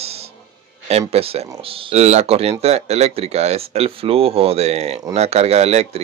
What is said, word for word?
Empecemos. La corriente eléctrica es el flujo de una carga eléctrica